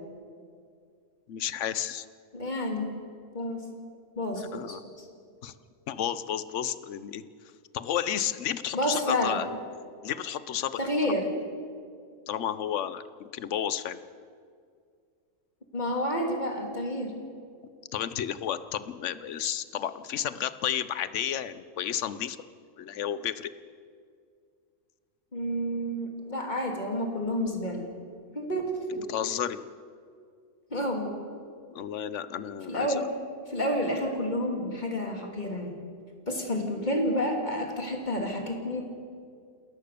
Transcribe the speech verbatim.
مش حاسس. يعني باص باص باص باص باص باص يعني ايه؟ طب هو ليه ليه بتحطوا باص سبق فعلا. طيب؟ ليه بتحطوا سبق تغيير. طالما هو يمكن يبوظ فعلا؟ ما هو عادي بقى تغيير. طب انت هو طب طبعا في صبغات طيب عاديه يعني كويسه نظيفه، ولا هي هو بيفرق؟ مم، لا عادي هما كلهم زبالة. بتهزري؟ اه. والله لا في انا عايز الأول أ- في الأول والآخر كلهم حاجة حقيرة يعني. بس في الفيلم بقى أكتر حتة ضحكتني